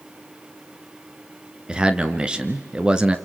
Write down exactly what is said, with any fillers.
It had no mission. It wasn't a